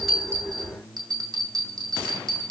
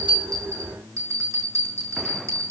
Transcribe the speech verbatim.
(no speech)